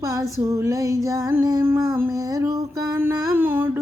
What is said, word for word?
પાછું લઈ જાને માં મેરું કાના મોઢું